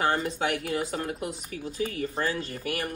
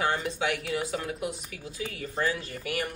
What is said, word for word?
time, it's like, you know, some of the closest people to you, your friends, your family,